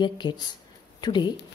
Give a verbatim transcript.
Dear kids, today